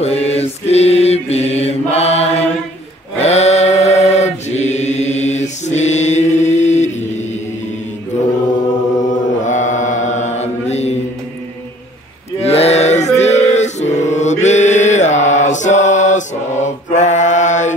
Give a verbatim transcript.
Please keep in mind F G C Goani. Yes, this will be our source of pride.